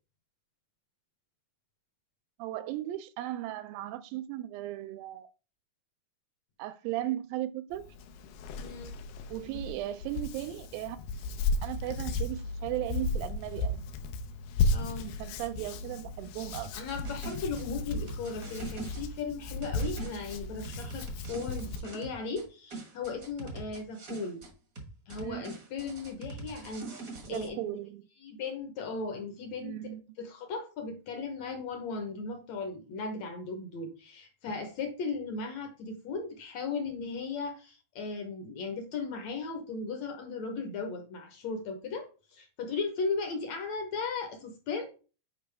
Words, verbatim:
هو انجليش انا ما ما اعرفش مثلا غير افلام هاري بوتر. وفي آه، فيلم تاني، آه، انا تقريبا هتلاقيه في الخيال العلمي في الاجنبي او اه الفانتازيا وكده بحبهم قوي. انا بحب الغموض والاثاره كده. كان في فيلم حلو قوي انا يعني برشح لك هو تتفرجي عليه. هو اسمه ذا فول. هو مم. الفيلم بيحكي عن ده آه، ان الكول. في بنت اه ان في بنت مم. بتتخطف فبتكلم تسعة واحد واحد اللي هم بتوع النجدة عندهم دول. فالست اللي معاها على التليفون بتحاول ان هي آم، يعني تفضل معاها وتنقذها بقى من الراجل دوت مع الشرطة وكده. فتقولي الفيلم بقى انت قاعدة ده سسبنس